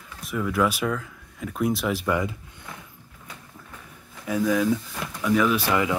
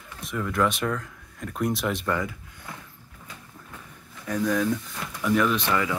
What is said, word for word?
So we have a dresser and a queen size bed. And then on the other side,